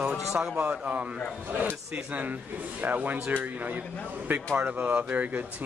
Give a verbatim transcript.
So just talk about um, this season at Windsor. You know, you're a big part of a, a very good team.